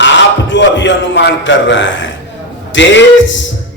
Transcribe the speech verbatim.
आप जो अभी अनुमान कर रहे हैं, देश